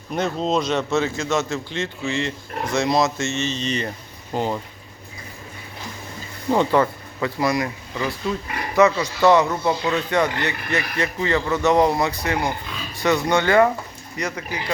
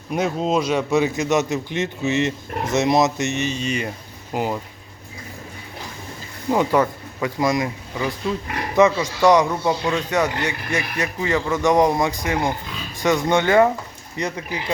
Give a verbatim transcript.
не гоже перекидати в клітку і займати її. От. Ну так, патьмани ростуть. Також та група поросят, як, як, яку я продавав Максиму, це з нуля. Є такий